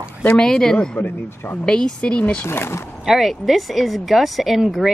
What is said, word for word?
They're made good, in but it needs chocolate. Bay City, Michigan. All right, this is Gus and Grit.